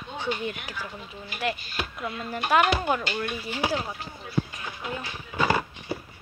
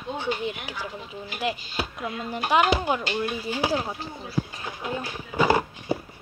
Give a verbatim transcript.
급이 이렇게 들어가면 노는데 그러면은 다른 거를 올리기 힘들어가지고 이렇게 하고요.